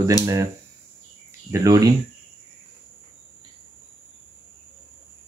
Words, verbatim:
then uh, the loading.